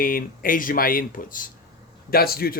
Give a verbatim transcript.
in H D M I inputs. That's due to